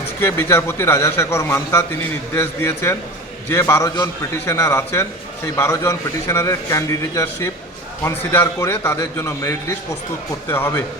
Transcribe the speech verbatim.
আজকে বিচারপতি রাজাশেখর মান্তা তিনি নির্দেশ দিয়েছেন যে বারো জন পিটিশনার আছেন সেই বারো জন পিটিশনারের ক্যান্ডিডেটশিপ কনসিডার করে তাদের জন্য মেরিট লিস্ট প্রস্তুত করতে হবে।